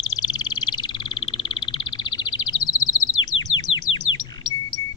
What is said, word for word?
(no speech)